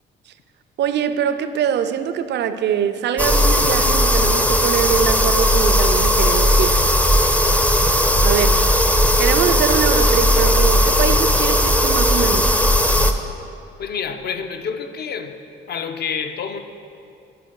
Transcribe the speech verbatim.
Oye, pero qué pedo, siento que para que salga bien el viaje nos tenemos que poner bien de acuerdo con lo que a dónde queremos ir. A ver, queremos hacer un Eurotrip, pero como, ¿qué países quieres ir tú más o menos? Pues mira, por ejemplo, yo creo que a lo que todo